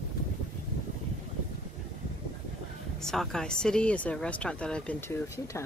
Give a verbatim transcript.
Sockeye City is a restaurant that I've been to a few times.